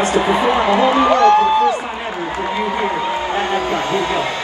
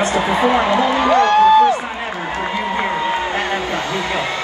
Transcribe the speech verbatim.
To perform a whole new word for the first time ever for you here at Epcot. Here we go.